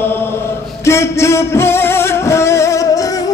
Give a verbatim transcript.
Get the